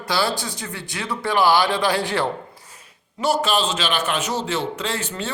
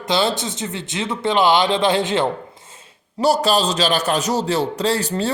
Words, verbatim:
habitantes dividido pela área da região. No caso de Aracaju, deu três mil